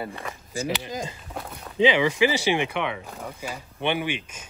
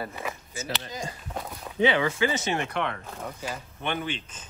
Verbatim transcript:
And finish it? Yeah, we're finishing the car. Okay. One week.